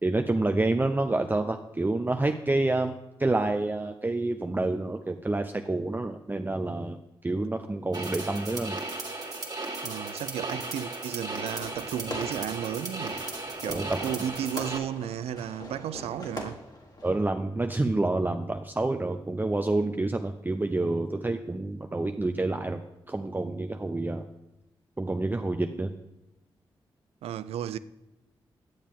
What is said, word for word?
Thì nói chung là game nó nó gọi sao ta, kiểu nó hết cái uh, cái life uh, cái vòng đời nữa, cái, cái life cycle của nó nữa. Nên là, là kiểu nó không còn để tâm tới nữa. Ừ, chắc kiểu Activision người ta tập trung vào cái dự án lớn kiểu Call of Duty Warzone này hay là Black Ops sáu này. Ở làm nói chung là làm Black Ops sáu rồi, còn cái Warzone kiểu sao ta, kiểu bây giờ tôi thấy cũng bắt đầu ít người chơi lại rồi, không còn như cái hồi không còn như cái hồi dịch nữa. Ờ, cái hồi dịch